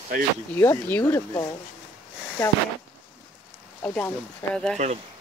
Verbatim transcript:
You're beautiful. Down there? Oh, down further.